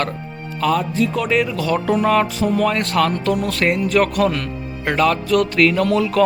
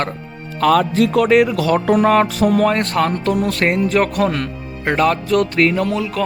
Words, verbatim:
আরজিকরের ঘটনার সময় শান্তনু সেন যখন রাজ্য তৃণমূল